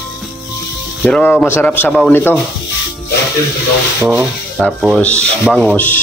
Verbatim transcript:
Pero masarap sabaw nito. Oo, tapos bangos.